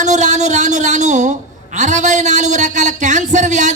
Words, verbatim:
రాను రాను రాను రాను అరవై నాలుగు రకాల క్యాన్సర్ వ్యాధి